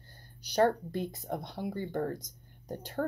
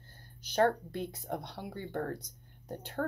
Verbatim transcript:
Sharp beaks of hungry birds. The turtle